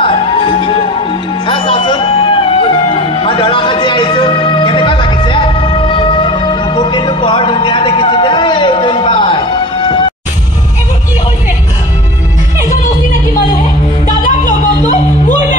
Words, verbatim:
Saya Sasun, adalah kerja itu. Kita kan lagi saya. Mungkin tu baru dunia ada kita deh, Dubai. Eh, mungkin orang, eh, kalau kita di mana? Dalam logo tu, mula.